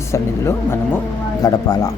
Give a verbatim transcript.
సన్నిధిలో మనము గడపాల.